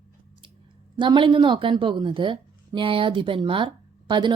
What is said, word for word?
നമ്മളിന്ന് നോക്കാൻ പോകുന്നത് ന്യായാധിപന്മാർ പതിനൊന്ന്